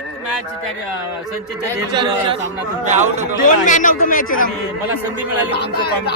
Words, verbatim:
Match संचेच्या सामना तुमचा आवडतो. दोन मॅन ऑफ द मॅच मला संधी मिळाली तुमचं काम